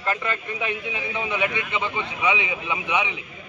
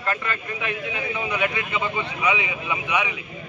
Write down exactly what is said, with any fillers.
contractor ಇಂದ engineer ಇಂದ ಒಂದು ಲೆಟರ್ ಇಟ್ಕೋಬೇಕು ಲಾರಿ ನಮ್ದು ಲಾರಿಲಿ